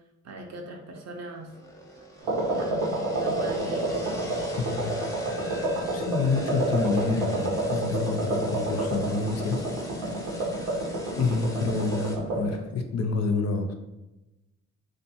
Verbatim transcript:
para que otras personas lo puedan leer. Sí, esto está muy bien, esto con tus audiencias. Y yo creo, a ver, vengo de unos